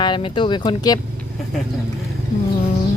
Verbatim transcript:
ไม่ตู้เป็นคนเก็บ